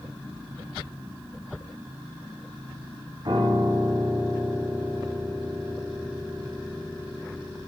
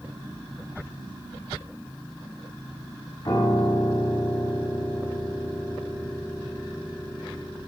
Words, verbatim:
(no speech)